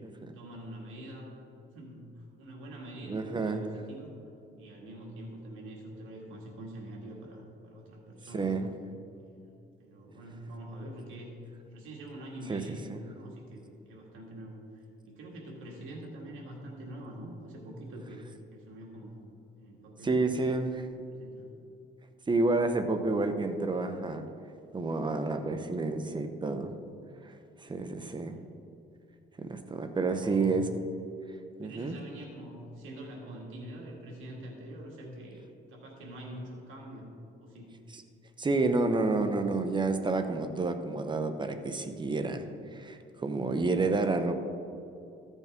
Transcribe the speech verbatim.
se toman una medida, una buena medida, un buen Ajá, objetivo, y al mismo tiempo también eso trae consecuencias negativas para, para otras sí, personas. Eh, pero bueno, vamos a ver porque recién llevo un año y sí, medio sí, en el sí. gobierno, así que es bastante nuevo. Y creo que tu presidenta también es bastante nueva, ¿no? Hace poquito que, que asumió como en el papel Sí, de sí. presidenta. Sí, igual hace poco, igual que entró ajá, como a la presidencia y todo. Sí, sí, sí. Sí, no estaba. Pero sí es. Pero ella ya Ujú. venía como siendo la continuidad del presidente anterior, o sea que capaz que no hay muchos cambios, ¿o sí? Sí, no, no, no, no, no. Ya estaba como todo acomodado para que siguiera como y heredara, ¿no?